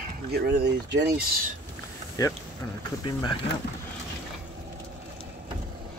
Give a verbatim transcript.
Get rid of these jennies. Yep, and clip him back up.